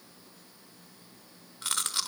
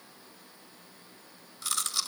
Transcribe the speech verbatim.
(no speech)